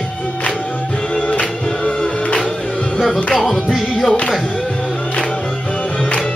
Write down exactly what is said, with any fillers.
Never gonna be your man.